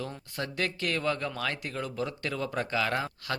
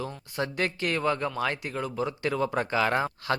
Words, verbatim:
ಸದ್ಯಕ್ಕೆ ಇವಾಗ ಮಾಹಿತಿಗಳು ಬರುತ್ತಿರುವ ಪ್ರಕಾರ